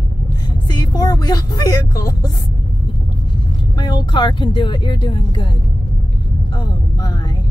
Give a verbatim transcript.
See, four-wheel vehicles. My old car can do it. You're doing good. Oh my.